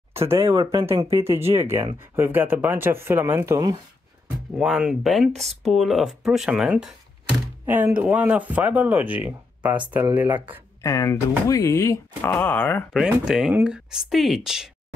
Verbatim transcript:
Today we're printing P T G again. We've got a bunch of filamentum, one bent spool of Prussiament, and one of Fiberlogy pastel lilac. And we are printing Stitch.